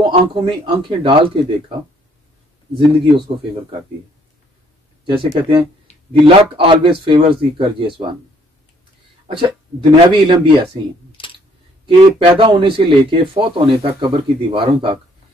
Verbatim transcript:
वो आंखों में आंखें डाल के देखा, जिंदगी उसको फेवर करती है। जैसे कहते हैं the luck always favours the courageous one. अच्छा, दुनियावी इल्म भी ऐसे ही है कि पैदा होने से लेके फौत होने तक, कब्र की दीवारों तक